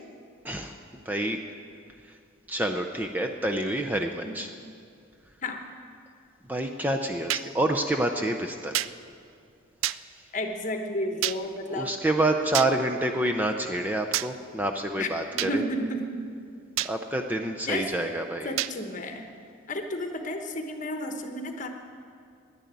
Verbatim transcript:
भाई चलो ठीक है, तली हुई हरी मिर्च। हाँ। भाई क्या चाहिए उसके, और उसके बाद चाहिए बिस्तर। एग्जैक्टली exactly, वो मतलब उसके बाद चार घंटे कोई ना छेड़े आपको, ना आपसे कोई बात करे, आपका दिन सही यार जाएगा भाई। सच में। अरे तुम्हें पता है जैसे कि मेरा हॉस्टल में ना